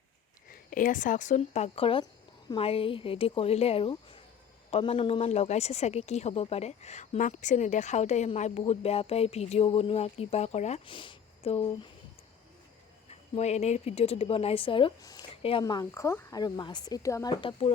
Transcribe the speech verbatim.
এয়া চাওকচোন, পাকঘৰত মায়ে ৰেডি কৰিলে আৰু অকণমান অনুমান লগাইছে চাগে কি হ'ব পাৰে। মাক পিছে নেদেখাওঁতে মায়ে বহুত বেয়া পায় ভিডিঅ' বনোৱা কিবা কৰা, তো মই এনেই ভিডিঅ'টো বনাইছোঁ। আৰু এয়া মাংস আৰু মাছ, এইটো আমাৰ এটা